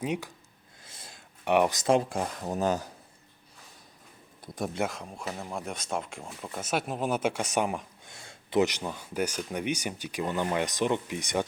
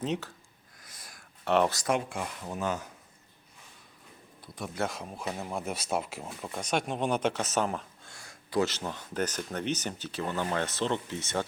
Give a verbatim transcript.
воротник, а вставка, вона, тут бляха-муха нема де вставки вам показати, ну вона така сама, точно десять на вісім, тільки вона має сорок п'ятдесят